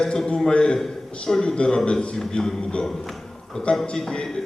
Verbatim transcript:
Хто думає, що люди роблять ці в Білому домі? Отам тільки